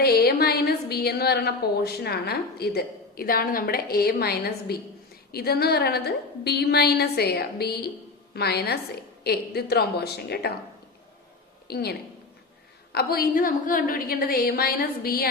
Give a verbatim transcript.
A minus B എന്ന് പറയുന്ന portion ആണ് ഇത്. ഇതാണ് നമ്മുടെ എ മൈനസ് ബി. ഇതെന്ന് പറയുന്നത് ബി മൈനസ് എ ആ, ബി മൈനസ് എ. ഇത് ഇത്രയും പോർഷൻ കേട്ടോ, ഇങ്ങനെ. അപ്പോൾ ഇനി നമുക്ക് കണ്ടുപിടിക്കേണ്ടത് എ മൈനസ് ബി